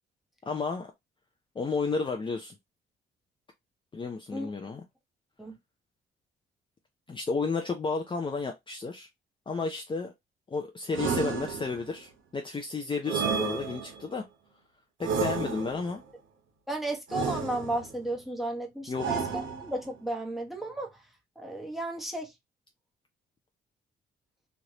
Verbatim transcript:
Ama onun oyunları var biliyorsun. Biliyor musun bilmiyorum ama. Bilmiyorum. İşte oyunlara çok bağlı kalmadan yapmışlar. Ama işte o seriyi sevenler sevebilir. Netflix'te izleyebilirsin bu arada. Yeni çıktı da. Pek beğenmedim ben ama. Ben eski olandan bahsediyorsun zannetmiştim. Yok. Eski olanı da çok beğenmedim ama e, yani şey